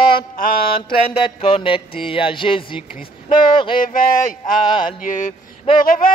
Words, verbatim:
en train d'être connecté à Jésus-Christ. Le réveil a lieu. Le réveil